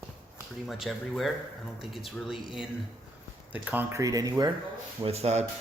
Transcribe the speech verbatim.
pretty much everywhere. I don't think it's really in the concrete anywhere with uh,